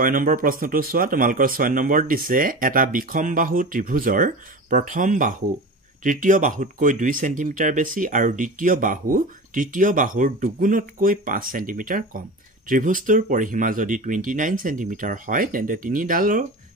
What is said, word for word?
ছয় নম্বৰ প্ৰশ্নটো চোৱা তোমালোকৰ ছয় নম্বৰ দিছে এটা বিখম বাহু ত্ৰিভুজৰ প্ৰথম বাহু তৃতীয় বাহুতকৈ দুই সেন্টিমিটাৰ বেছি আৰু দ্বিতীয় বাহু তৃতীয় বাহুৰ দুগুণতকৈ পাঁচ সেন্টিমিটাৰ কম ত্ৰিভুজটোৰ পৰিসীমা যদি উনৈশ সেন্টিমিটাৰ হয় তেন্তে তিনিডালৰ